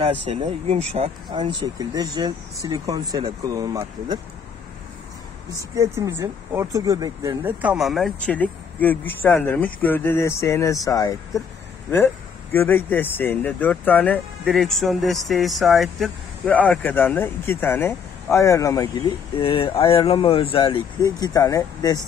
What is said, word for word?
seli yumuşak, aynı şekilde jel silikon sele kullanılmaktadır. Bisikletimizin orta göbeklerinde tamamen çelik güçlendirilmiş gövde desteğine sahiptir ve göbek desteğinde dört tane direksiyon desteği sahiptir ve arkadan da iki tane ayarlama gibi e, ayarlama özellikli iki tane destek